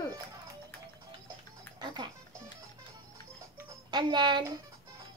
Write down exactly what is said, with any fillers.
Okay. And then